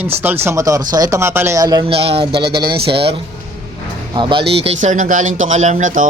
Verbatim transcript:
install sa motor. So ito nga pala yung alarm na dala-dala ni sir. Uh, bali kay sir nang galing tong alarm na to.